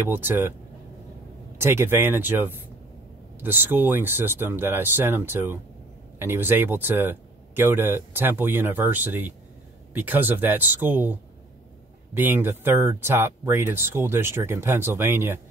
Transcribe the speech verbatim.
able to take advantage of the schooling system that I sent him to, and he was able to go to Temple University because of that school being the third top rated school district in Pennsylvania.